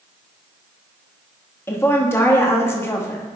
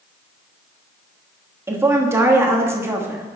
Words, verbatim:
Inform Darya Alexandrovna.